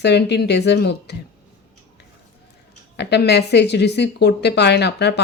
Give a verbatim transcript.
seventeen ডেজের মধ্যে একটা message receive করতে পারেন আপনার